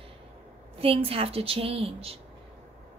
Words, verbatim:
Things have to change.